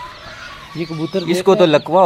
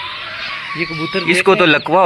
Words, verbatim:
ये कबूतर इसको तो लकवा